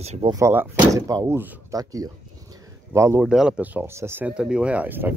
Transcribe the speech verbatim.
Se for falar, fazer para uso, tá aqui, ó. O valor dela, pessoal, sessenta mil reais, tá?